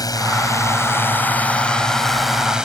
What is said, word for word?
(no speech)